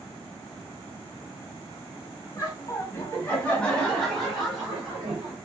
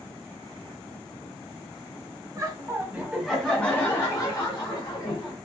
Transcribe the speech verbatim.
(no speech)